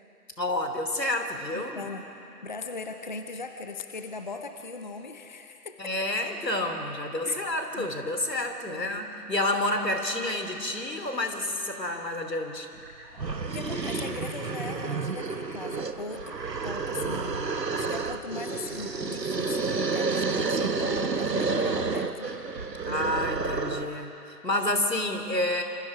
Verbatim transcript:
Ó, deu certo, viu? Então, brasileira crente já querida, bota aqui o nome. É, então, já deu certo, já deu certo, né? E ela mora pertinho aí de ti ou mais, mais adiante? O que acontece? A igreja já é longe daqui de casa, ponto, ponto assim, acho que é o ponto mais assim, difícil, ah, entendi. Mas assim, é...